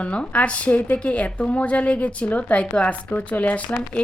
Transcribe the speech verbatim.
জন্য, আর সেই থেকে এত মজা লেগেছিল তাই তো আজকেও চলে আসলাম